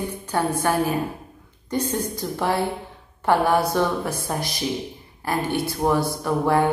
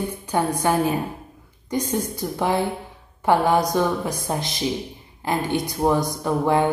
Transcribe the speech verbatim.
Tanzania. This is Dubai Palazzo Versace, and it was a well